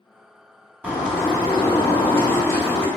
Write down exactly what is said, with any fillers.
(no speech)